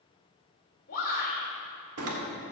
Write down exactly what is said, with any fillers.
Why?